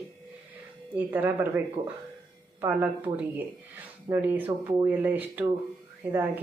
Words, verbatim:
ಈ ಥರ ಬರಬೇಕು ಪಾಲಕ್ ಪೂರಿಗೆ. ನೋಡಿ ಸೊಪ್ಪು ಎಲ್ಲ ಎಷ್ಟು ಇದಾಗಿ